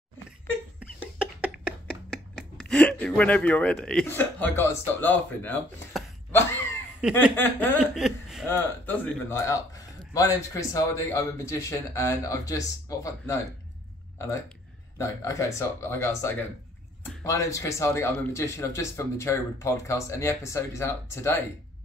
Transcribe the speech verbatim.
Whenever you're ready. I gotta stop laughing now. uh, doesn't even light up. My name's Chris Harding. I'm a magician, and I've just what? If I, no, hello, no. Okay, so I gotta start again. My name's Chris Harding. I'm a magician. I've just filmed the Cherrywood podcast, and the episode is out today.